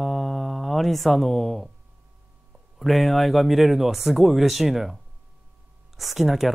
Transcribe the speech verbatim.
あアリサの恋愛が見れるのはすごい嬉しいのよ。好きなキャ